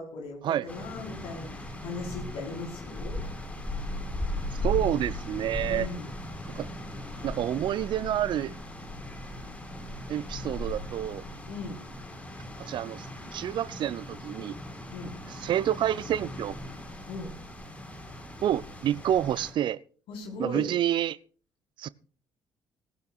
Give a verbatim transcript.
これよかったなみたいな話ってあります？そうですね、うん、なんか思い出のあるエピソードだと、うん、私あの中学生の時に生徒会選挙を立候補して、うんまあ、無事に